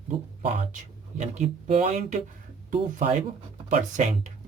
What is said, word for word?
दो पाँच यानी कि पॉइंट टू फाइव परसेंट